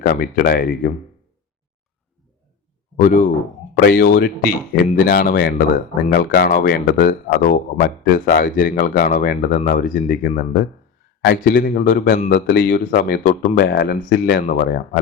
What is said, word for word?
Committed ആയിരിക്കും. ഒരു priority എന്തിനാണ് വേണ്ടത്, നിങ്ങൾക്കാണോ വേണ്ടത് അതോ മറ്റ് സാഹചര്യങ്ങൾക്കാണോ വേണ്ടതെന്ന് അവർ ചിന്തിക്കുന്നുണ്ട്. ആക്ച്വലി നിങ്ങളുടെ ഒരു ബന്ധത്തിൽ ഈ ഒരു സമയത്തൊട്ടും ബാലൻസ് ഇല്ല എന്ന് പറയാം.